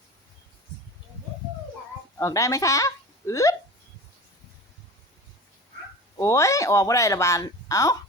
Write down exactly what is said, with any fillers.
ออกได้ไหมคะอึดโอ้ยออกไม่ได้ละบานเอ้า